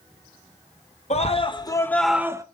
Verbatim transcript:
Bye, Aftermath!